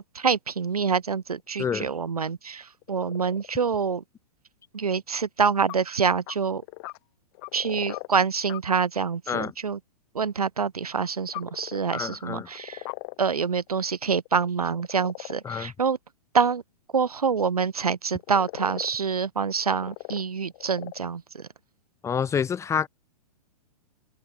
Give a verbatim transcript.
太频密，他这样子拒绝我们，我们就有一次到他的家就去关心他，这样子、嗯、就问他到底发生什么事还是什么、嗯嗯、呃有没有东西可以帮忙这样子、嗯、然后当过后我们才知道他是患上抑郁症这样子。哦，所以是他